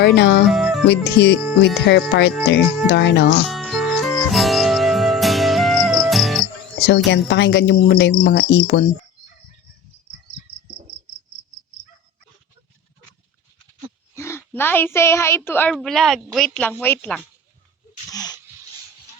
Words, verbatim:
Darna with he, with her partner, Darna. So yan, pakinggan nyo muna yung mga ibon. Nice, say hi to our vlog. Wait lang, wait lang.